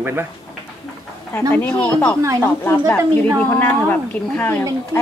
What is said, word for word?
เป็นปะแต่นี่เขาตอบตอบรับแบบอยู่ดีๆเขานั่งแบบกินข้าว